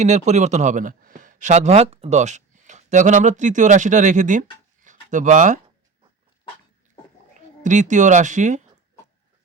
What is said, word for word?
তিনের পরিবর্তন হবে না, সাত ভাগ দশ। তো এখন আমরা তৃতীয় রাশিটা রেখে দিই, তো বা তৃতীয় রাশি